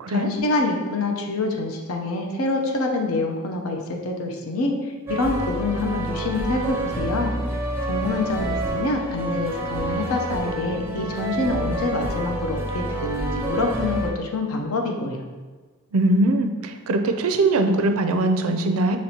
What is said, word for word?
그래? 시간이 있거나 주요 전시장에 새로 추가된 내용 코너가 있을 때도 있으니 이런 부분을 한번 유심히 살펴보세요. 궁금한 점이 있으면 안내에서 그냥 해설사에게 이 전시는 언제 마지막으로 업데이트됐는지 물어보는 것도 좋은 방법이고요. 음, 그렇게 최신 연구를 반영한 전시나